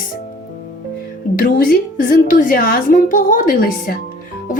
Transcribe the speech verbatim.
Друзі з ентузіазмом погодилися.